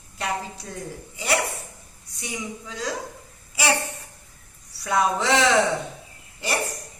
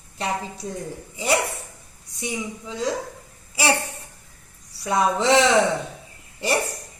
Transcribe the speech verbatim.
capital F, simple F, flower, F